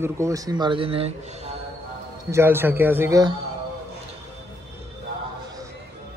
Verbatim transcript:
गुरु गोबिंद सिंह महाराज जी ने जल छकिया सीगा।